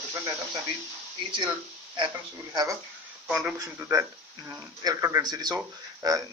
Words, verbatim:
different atoms, and each, each atoms will have a contribution to that um, electron density. So uh,